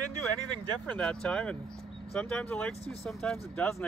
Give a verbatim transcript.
Didn't do anything different that time, and sometimes it likes to, sometimes it doesn't.